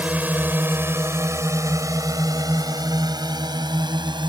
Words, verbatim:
(no speech)